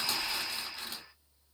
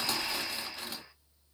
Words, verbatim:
(no speech)